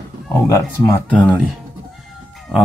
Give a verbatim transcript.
Olha o gato se matando ali.